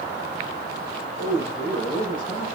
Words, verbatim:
Oh, it's real. Look at this, huh?